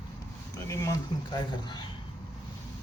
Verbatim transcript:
आणि मग काय करणार.